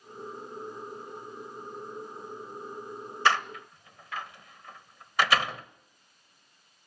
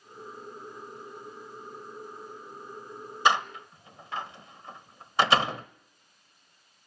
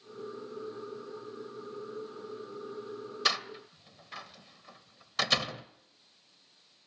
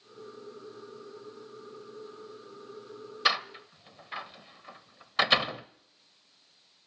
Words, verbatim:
(no speech)